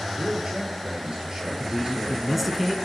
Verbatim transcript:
Domesticate